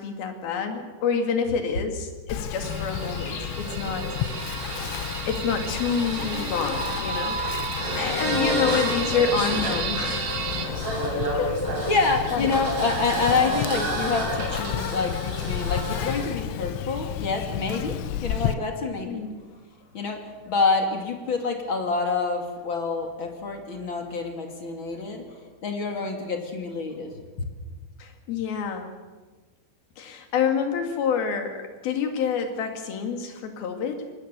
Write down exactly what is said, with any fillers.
be that bad, or even if it is, it's just for a moment. It's not. It's not too long, you know. And you know, these are unknown. Yeah, you know, and, and I think like you have to choose like between like it's going to be hurtful. Yes, maybe. You know, like that's a maybe. You know, but if you put like a lot of well effort in not getting vaccinated, then you're going to get humiliated. Yeah. I remember for, did you get vaccines for COVID?